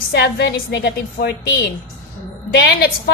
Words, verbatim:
seven is negative fourteen. Then, let's